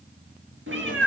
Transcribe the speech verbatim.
(no speech)